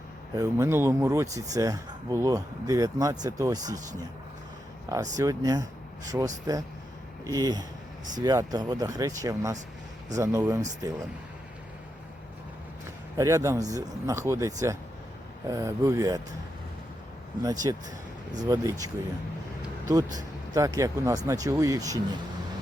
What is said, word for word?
В минулому році це було дев'ятнадцятого січня, а сьогодні шосте і свято Водохреща в нас за новим стилем. Рядом знаходиться бювет, значить, з водичкою. Тут, так як у нас на Чугуївщині,